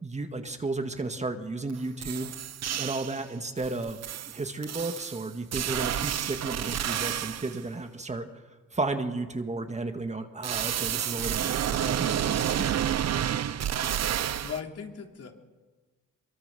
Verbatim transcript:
you like schools are just going to start using YouTube and all that instead of history books, or do you think they're going to keep sticking with the history books and kids are going to have to start finding YouTube organically and going, ah, okay, this is a little bit. Well, I think that the